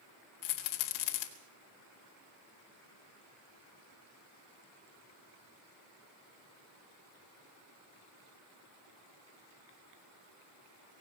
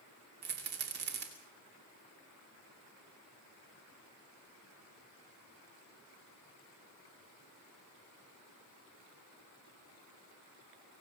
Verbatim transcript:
(no speech)